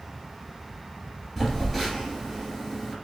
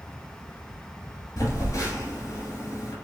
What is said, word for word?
(no speech)